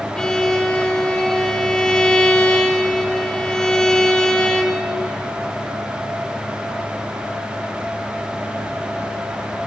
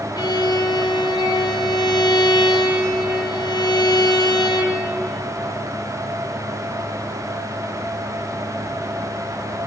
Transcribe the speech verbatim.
(no speech)